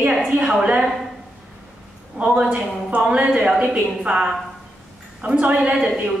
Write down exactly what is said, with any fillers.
幾日之後咧，我個情況咧就有啲變化，咁所以咧就調